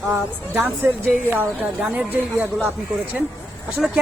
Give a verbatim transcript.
ডান্সের যে গানের যে ইয়াগুলো আপনি করেছেন আসলে